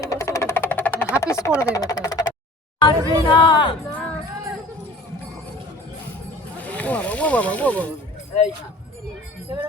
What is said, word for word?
হাফিজ করে দেবে পারবি না ও বাবা ও বাবা ও বাবা এই